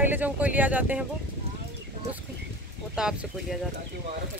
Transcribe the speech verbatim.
पहले जो कोई लिया जाते हैं वो उसको वो ताप से कोई लिया जाता है।